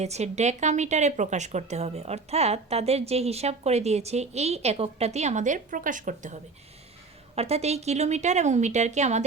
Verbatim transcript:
দিয়েছে ডেকামিটারে প্রকাশ করতে হবে, অর্থাৎ তাদের যে হিসাব করে দিয়েছে এই এককটাতেই আমাদের প্রকাশ করতে হবে। অর্থাৎ এই কিলোমিটার এবং মিটারকে আমাদের